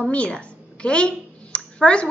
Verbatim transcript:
comidas, okay? First